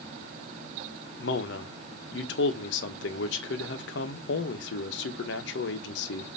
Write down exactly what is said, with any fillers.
Mona, you told me something which could have come only through a supernatural agency.